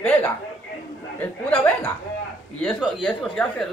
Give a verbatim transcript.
Vega, es pura vega. Y eso, y eso se hace